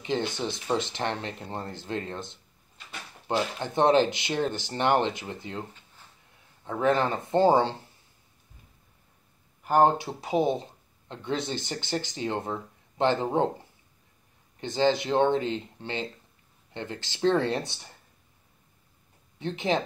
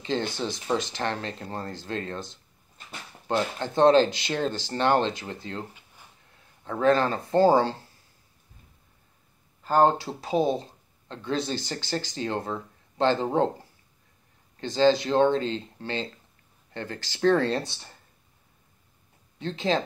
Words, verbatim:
Okay, this is his first time making one of these videos, but I thought I'd share this knowledge with you. I read on a forum how to pull a Grizzly six sixty over by the rope, because as you already may have experienced, you can't